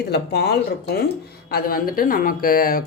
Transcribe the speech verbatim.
இதில் பால் இருக்கும். அது வந்துட்டு நமக்கு